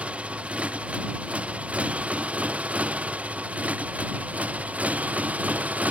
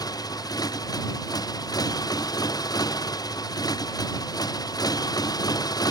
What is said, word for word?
(no speech)